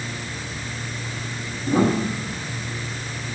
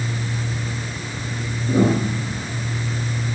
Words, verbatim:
(no speech)